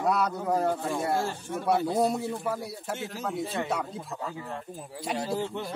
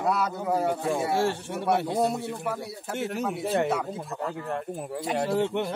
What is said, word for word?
아, 저, 저, 저, 너무 이놈 빠네. 잡히는 빠네. 진짜 안 깊어.